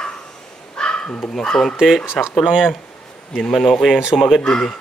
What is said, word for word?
Umbog ng konti. Sakto lang yan. Hindi naman okay yung sumagad dun eh.